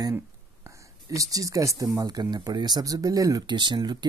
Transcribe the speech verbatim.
इस चीज़ का इस्तेमाल करने पड़ेगा। सबसे पहले लोकेशन लोकेशन